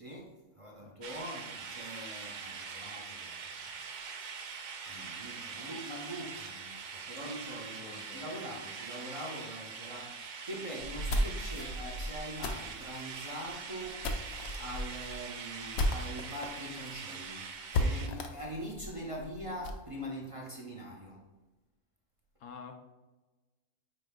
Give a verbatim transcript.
Sim, roda um tom, però di solito lavoravo, ci lavoravo, ripeto, non so se hai mai pranzato al, al bar dei Concelli, all'inizio della via prima di entrare al seminario. Ah.